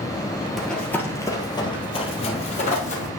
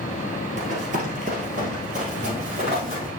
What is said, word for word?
(no speech)